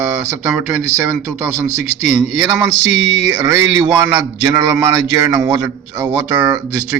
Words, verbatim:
Uh, September twenty-seventh, two thousand sixteen. Yan naman si Ray Liwanag, General Manager ng Water, uh, Water District